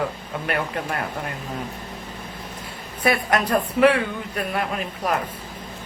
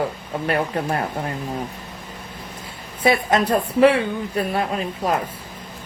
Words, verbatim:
a milk and that, then uh, it says, and to smooth, and that one in place.